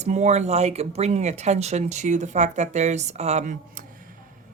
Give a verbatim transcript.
more like bringing attention to the fact that there's um,